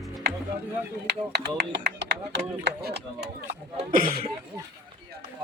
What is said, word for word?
ਲਓ ਜੀ